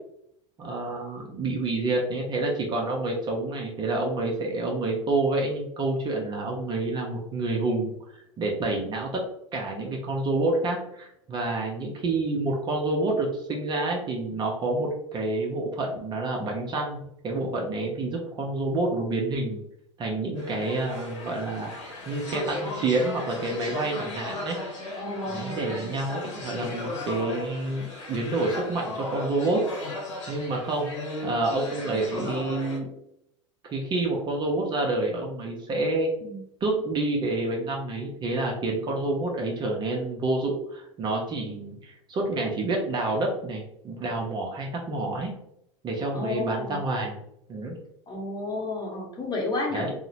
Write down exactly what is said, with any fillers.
ờ, bị hủy diệt nhé, thế là chỉ còn ông ấy sống này, thế là ông ấy sẽ ông ấy tô vẽ những câu chuyện là ông ấy là một người hùng để tẩy não tất cả những cái con robot khác. Và những khi một con robot được sinh ra ấy, thì nó có một cái bộ phận đó là bánh răng. Cái bộ phận đấy thì giúp con robot nó biến hình thành những cái ờ, gọi là như xe tăng chiến hoặc là cái máy bay chẳng hạn đấy, đấy để đánh nhau ấy, gọi là một cái biến đổi sức mạnh cho con robot. Nhưng mà không, ờ, ông ấy đi khi khi một con robot ra đời ông ấy sẽ tước đi cái bánh răng ấy, thế là khiến con robot ấy trở nên vô dụng. Nó chỉ suốt ngày chỉ biết đào đất này, đào mỏ khai thác mỏ ấy để cho ông ấy bán ra Ồ, ngoài. Ừ. ồ, thú vị quá nhỉ. Đấy